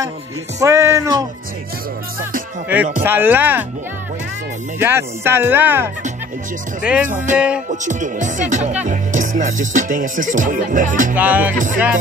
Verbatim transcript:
Bueno, Salah, ya Salah, desde